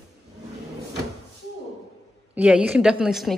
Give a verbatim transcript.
Yeah, you can definitely sneak